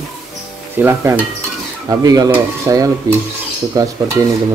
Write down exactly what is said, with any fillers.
silahkan, tapi kalau saya lebih suka seperti ini teman.